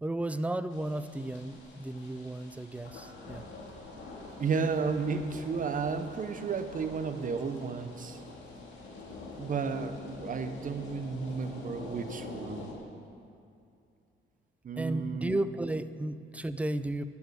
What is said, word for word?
Or it was not one of the young, the new ones, I guess. Yeah. Yeah, me too. I'm pretty sure I played one of the old ones, but I don't remember which one. And do you Mm, play today? Do you